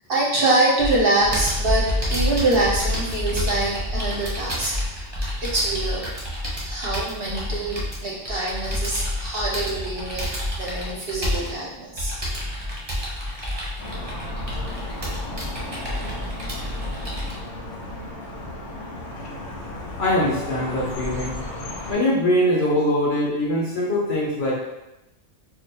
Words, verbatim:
I try to relax, but even relaxing feels like another task. It's weird how mental like tiredness is harder to deal with than any physical tiredness. I understand that feeling. When your brain is overloaded, even simple things like